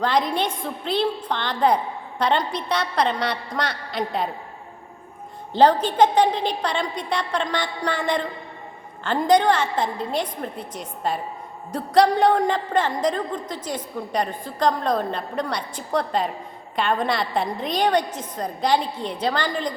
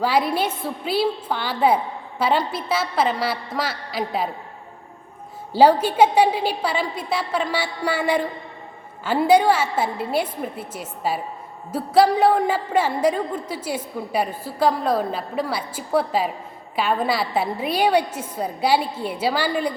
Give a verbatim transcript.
వారినే supreme father, పరంపిత పరమాత్మ అంటారు. లౌకిక తండ్రిని పరంపిత పరమాత్మ అనరు. అందరూ ఆ తండ్రినే స్మృతి చేస్తారు. దుఃఖంలో ఉన్నప్పుడు అందరూ గుర్తు చేసుకుంటారు, సుఖంలో ఉన్నప్పుడు మర్చిపోతారు. కావున ఆ తండ్రియే వచ్చి స్వర్గానికి యజమానులుగా